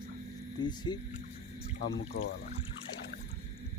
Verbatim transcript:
తీసి అమ్ముకోవాలి.